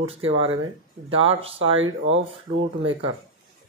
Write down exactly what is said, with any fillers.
Notes के बारे में। Dark side of flute maker.